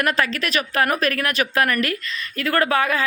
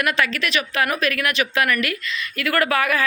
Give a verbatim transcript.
ఏదైనా తగ్గితే చెప్తాను, పెరిగినా చెప్తానండి. ఇది కూడా బాగా